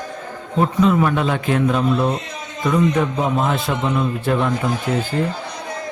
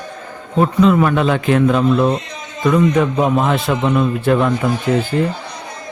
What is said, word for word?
ఉట్నూరు మండల కేంద్రంలో తుడుందెబ్బ మహాసభను విజయవంతం చేసి